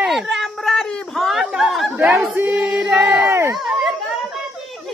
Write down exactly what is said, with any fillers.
रामरारी भांडा देवसी रे।